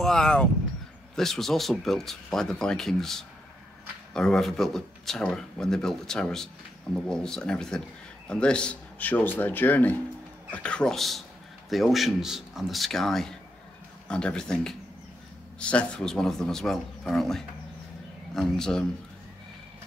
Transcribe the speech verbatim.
Wow. This was also built by the Vikings, or whoever built the tower, when they built the towers and the walls and everything. And this shows their journey across the oceans and the sky and everything. Seth was one of them as well, apparently. And um,